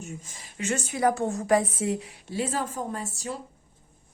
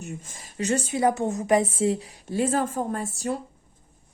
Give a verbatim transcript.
Je suis là pour vous passer les informations